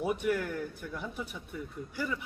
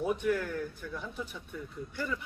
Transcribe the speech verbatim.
어제 제가 한터 차트 그 패를